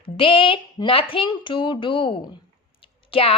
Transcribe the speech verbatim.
They nothing to do. Cat